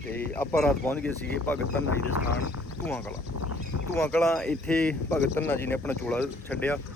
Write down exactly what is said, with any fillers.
ਤੇ ਆਪਾਂ ਰਾਤ ਪਹੁੰਚ ਗਏ ਸੀਗੇ ਭਗਤ ਧੰਨਾ ਜੀ ਦੇ ਸਥਾਨ ਧੂਆਂ ਕਲਾਂ। ਧੂਆਂ ਕਲਾਂ ਇੱਥੇ ਭਗਤ ਧੰਨਾ ਜੀ ਨੇ ਆਪਣਾ ਚੋਲਾ ਛੱਡਿਆ